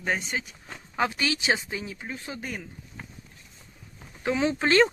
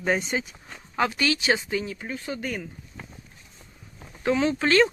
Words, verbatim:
десять. А в тій частині плюс один. Тому плівка